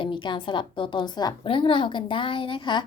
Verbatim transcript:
จะมีการสลับตัวตนสลับเรื่องราวกันได้นะคะ